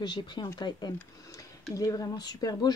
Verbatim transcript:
que j'ai pris en taille M. Il est vraiment super beau.